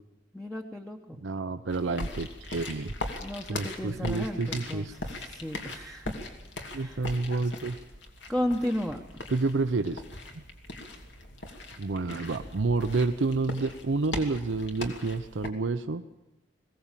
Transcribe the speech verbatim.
Mira qué loco. No, pero la gente... No sé qué piensa la gente, entonces, sí. Continúa. ¿Tú qué prefieres? Bueno, va. Morderte unos de, uno de los dedos del pie hasta el hueso